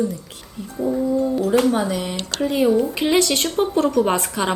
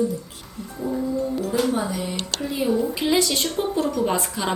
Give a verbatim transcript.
느낌. 이거 오랜만에 클리오 클래시 슈퍼프루프 마스카라